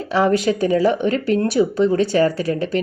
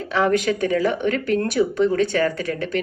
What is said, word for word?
ആവശ്യത്തിനുള്ള ഒരു പിഞ്ച് ഉപ്പ് കൂടി ചേർത്തിട്ടുണ്ട്.